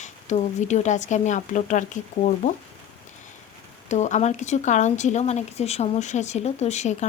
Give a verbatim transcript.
তো ভিডিওটা আজকে আমি আপলোড আর কি করব। তো আমার কিছু কারণ ছিল, মানে কিছু সমস্যা ছিল, তো সে